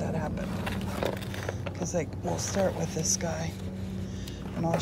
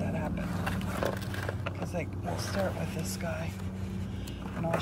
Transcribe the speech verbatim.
that happen. Because like, we'll start with this guy. And I'll